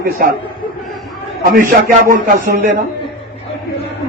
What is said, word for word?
के साथ अमित शाह क्या बोलता सुन लेना।